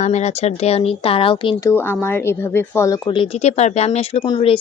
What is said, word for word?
আমের আচার দেওয়া নি তারাও কিন্তু আমার এভাবে ফলো করলে দিতে পারবে। আমি আসলে কোনো